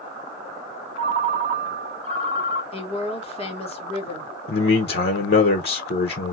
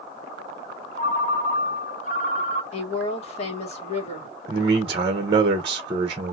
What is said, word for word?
A world-famous river. In the meantime, another excursion